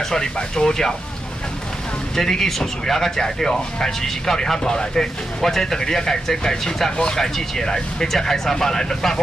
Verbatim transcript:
刷入来左脚，这你去叔叔遐甲食得到，但是是到你汉堡内底，我这等你啊改真改气炸锅改季节来，要食开三百来两百块。